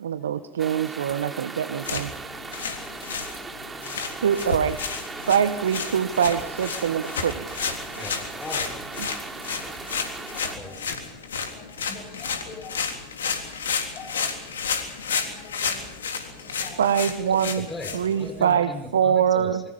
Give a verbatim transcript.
One of those games where I'm not going to get anything. Two, all right. Five, three, two, five, six, and then six. Five, one, three, five, four.